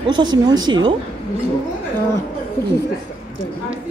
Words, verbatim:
お刺身美味しいよ。あ、こっちです。